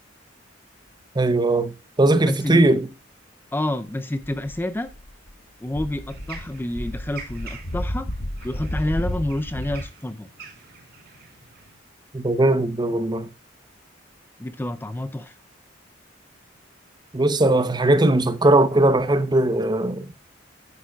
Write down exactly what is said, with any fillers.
ايوه، أنت قصدك بس الفطير. اه بس تبقى ساده، وهو بيقطعها بيدخلها الفرن يقطعها ويحط عليها لبن ويرش عليها سكر بودرة. ده جامد ده والله. دي بتبقى طعمها تحفه. بص، انا في الحاجات المسكره وكده بحب